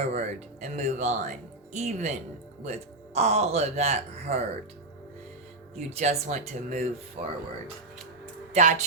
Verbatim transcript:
forward and move on, even with all of that hurt. You just want to move forward. That's